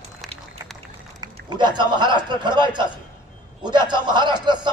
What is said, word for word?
उद्याचा महाराष्ट्र घडवायचा असेल, उद्याचा महाराष्ट्र